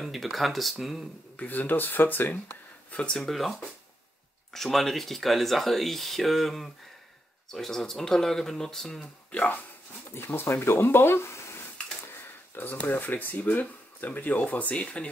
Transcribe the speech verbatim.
die bekanntesten, wie viel sind das? vierzehn? vierzehn Bilder. Schon mal eine richtig geile Sache. Ich, ähm, soll ich das als Unterlage benutzen? Ja, ich muss mal wieder umbauen. Da sind wir ja flexibel, damit ihr auch was seht, wenn ihr